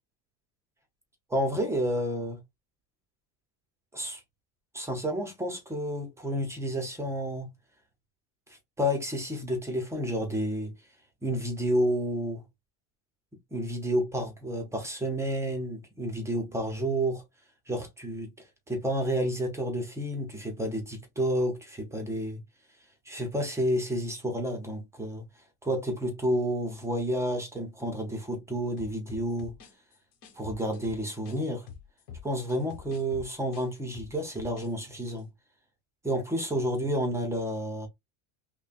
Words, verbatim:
En vrai, euh, s- sincèrement, je pense que pour une utilisation pas excessive de téléphone, genre des, une vidéo, une vidéo par, euh, par semaine, une vidéo par jour, genre tu, t'es pas un réalisateur de films, tu fais pas des TikTok, tu fais pas des, tu fais pas ces, ces histoires-là. Donc, euh, toi, t'es plutôt voyage, t'aimes prendre des photos, des vidéos pour garder les souvenirs. Je pense vraiment que cent vingt-huit gigas, c'est largement suffisant. Et en plus, aujourd'hui, on a la,